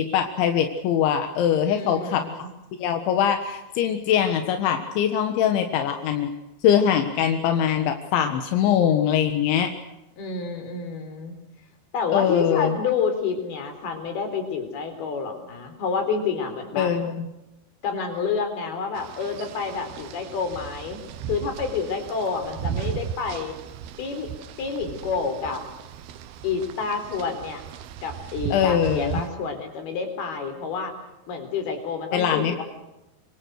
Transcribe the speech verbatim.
ปะ private tour เออ ให้เขาขับเที่ยว เพราะว่าซินเจียงอะสถานที่ท่องเที่ยวในแต่ละอันอะคือห่างกันประมาณแบบสามชั่วโมงอะไรอย่างเงี้ย อืมอืมแต่เว่าที่ฉันออ ดูทริปเนี้ยฉันไม่ได้ไปจิ๋วใจายโกวหรอกนะเพราะว่าจริงๆอ่ะเหมือนเอแบบอ กำลังเลือกไงว่าแบบเออจะไปแบบจิ๋วใจายโกวไหมคือถ้าไปจิ๋วใจายโกวอ่ะมันจะไม่ได้ไปปี้ปี้ผิงโกวกับอีสตาชวนเนี่ยกับอีเกาเทียตาออ ชวนเนี่ยจะไม่ได้ไปเพราะว่าเหมือนจิ๋วใจายโกวมันต้องไปหลานไม่ อยู่